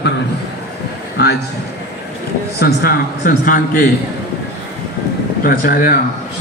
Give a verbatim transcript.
आज संस्था संस्थान के प्राचार्य